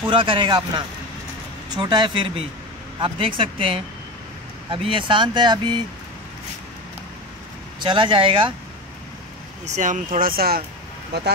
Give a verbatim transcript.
पूरा करेगा अपना, छोटा है फिर भी आप देख सकते हैं। अभी ये शांत है, अभी चला जाएगा। इसे हम थोड़ा सा बता